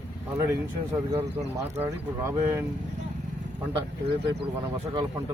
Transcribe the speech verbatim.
already insurance అధికారులతో మాట్లాడి ఇప్పుడు రాబోయే పంట ఏదైతే ఇప్పుడు మన వర్షాకాల పంట